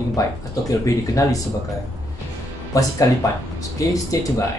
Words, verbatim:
Byte atau lebih dikenali sebagai basikal lipat. Okay, stay tuned guys.